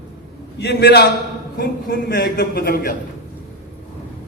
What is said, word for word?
ये मेरा खून खून में एकदम बदल गया था।